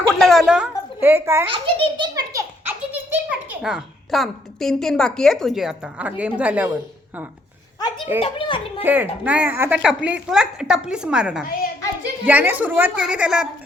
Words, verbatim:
कुठलं झालं हे काय हां थांब तीन तीन बाकी आहे तुझे आता हा गेम झाल्यावर हां खेळ नाही आता टपली तुला टपलीच मारणार ज्याने सुरुवात केली त्याला